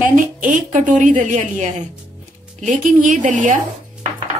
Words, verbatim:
मैंने एक कटोरी दलिया लिया है, लेकिन ये दलिया